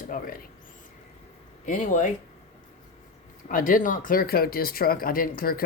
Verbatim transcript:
it already. Anyway, I did not clear coat this truck. I didn't clear coat